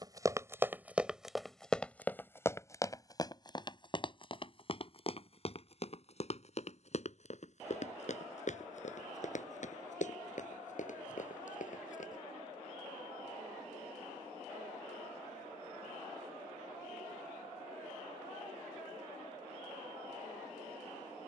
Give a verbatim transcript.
(no speech)